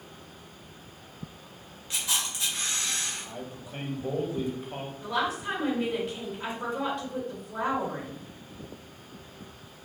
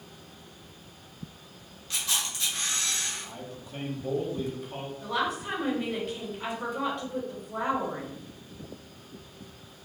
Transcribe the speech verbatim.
I proclaim boldly the call. The last time I made a cake, I forgot to put the flour in.